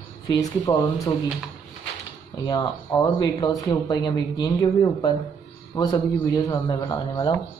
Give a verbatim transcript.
Face की problems होगी या और वेट लॉस के ऊपर या वेट गेन के भी ऊपर, वो सभी की वीडियोस मैं बनाने वाला हूँ।